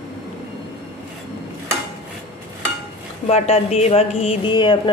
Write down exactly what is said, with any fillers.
butter দিয়ে বা ঘি দিয়ে আপনার